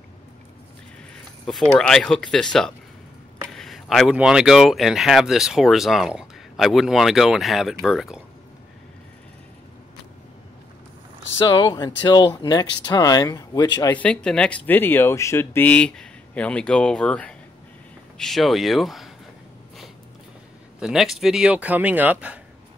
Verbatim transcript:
before I hook this up. I would want to go and have this horizontal. I wouldn't want to go and have it vertical. So, until next time, which I think the next video should be, here, let me go over, show you. The next video coming up